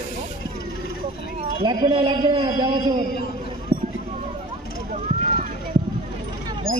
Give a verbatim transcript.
लागना लागना जावा सर